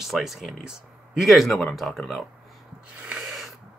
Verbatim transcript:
slice candies. You guys know what I'm talking about.